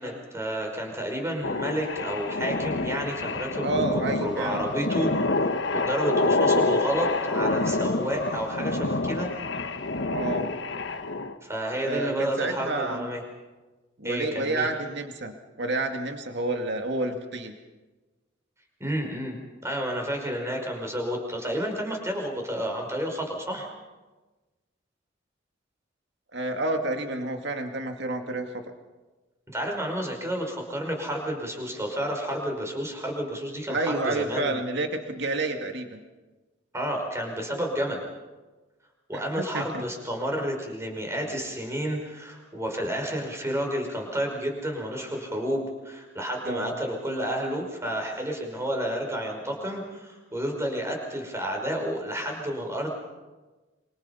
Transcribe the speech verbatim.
كانت كان تقريبًا مَلِك أو حاكم يعني كان راكب آه، أيوه ب فعلًا. بعربيته وضربت رصاصة بالغلط على السواق أو حاجة شبه كده. آه. فهي دي اللي آآ كان بدأت الحرب ساعتها العالمية. إيه ولي كان ولي عهد مين؟ النمسا، ولي عهد النمسا هو ال هو اللي اغتيل. إمم، إمم. أيوه أنا فاكر إن هي كان بسبب وت تقريبًا تم اغتياله بط عن طريق الخطأ صح؟ آآ آه تقريبًا، هو فعلًا تم اغتياله عن طريق الخطأ. أنت عارف معلومة زي كده بتفكّرني بحرب البسوس، لو تعرف حرب البسوس، حرب البسوس دي كان حرب أيوه، أيوه فعلًا، زمان اللي هي كانت في الجاهلية تقريبًا. آه، كان بسبب جمل. وقامت حرب استمرت لمئات السنين، وفي الآخر في راجل كان طيب جدًا وما لوش في الحروب، لحد ما آه. قتلوا كل أهله، فحلف إن هو لا يرجع ينتقم، ويفضل يقتّل في أعدائه لحد ما الأرض